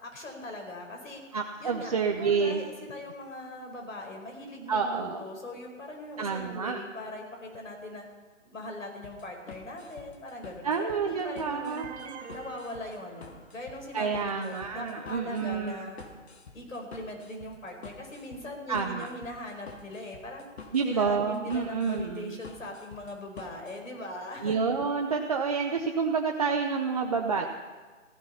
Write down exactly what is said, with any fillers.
Action talaga kasi Act yun of nga, yun nga service. kasi tayong mga babae mahilig Oo. magluto. So yun parang yung isang Tama. way para ipakita natin na mahal natin yung partner natin, parang ganon. Kaya Tama, hindi 'di pa rin ba? nawawala yung ano, gaya nung sinabi Kaya ko, nga, napakahalaga na mm. i-compliment din yung partner kasi minsan yun din yung Tama. hinahanap nila, eh, parang 'Di ba? kailangan din nila ng Mm. validation sa ating mga babae, 'di ba? Yun, totoo yan kasi kumbaga tayo ng mga baba